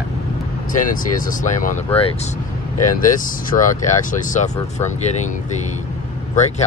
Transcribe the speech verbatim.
tendency is to slam on the brakes. And this truck actually suffered from getting the brake